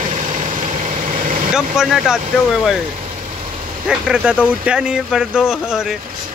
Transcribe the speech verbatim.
Dumper न हटाते हुए भाई ट्रैक्टर था तो उठा नहीं पर दो। अरे